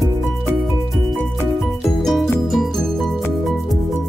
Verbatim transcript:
(no speech)